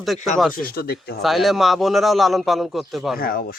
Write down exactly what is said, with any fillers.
দেখতে পারছি, চাইলে মা বোনেরাও লালন পালন করতে পারবে। হ্যাঁ অবশ্যই।